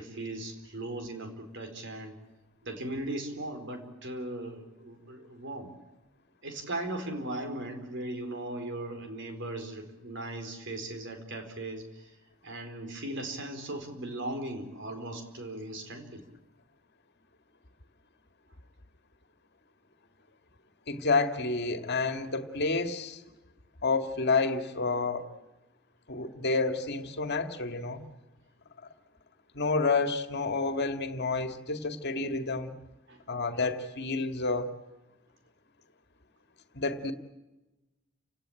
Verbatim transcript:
feels close enough to touch, and the community is small but uh, warm. It's kind of environment where you know your neighbors, recognize faces at cafes, and feel a sense of belonging almost uh, instantly. Exactly, and the place of life uh, w- there seems so natural, you know. No rush, no overwhelming noise, just a steady rhythm uh, that feels uh, that